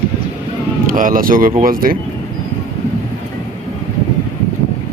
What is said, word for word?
লাচু গৈ ফোকাস দি